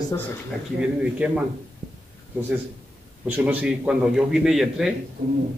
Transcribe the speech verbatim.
Estas aquí vienen y queman. Entonces, pues uno sí, cuando yo vine y entré,